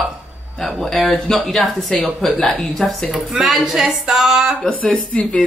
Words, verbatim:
Like what area? Not, you don't have to say your put like you have to say your Manchester. You're so stupid.